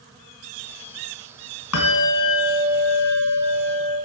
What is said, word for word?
(no speech)